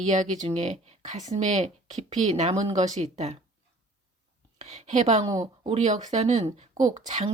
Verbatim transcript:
이야기 중에 가슴에 깊이 남은 것이 있다. 해방 후 우리 역사는 꼭 장